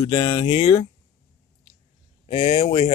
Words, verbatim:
Down here, and we have